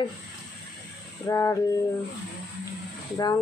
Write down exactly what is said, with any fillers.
brown